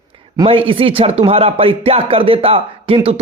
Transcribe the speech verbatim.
मैं इसी क्षण तुम्हारा परित्याग कर देता, किंतु